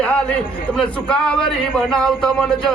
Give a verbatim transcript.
તમને સુકાવરી બનાવતો મને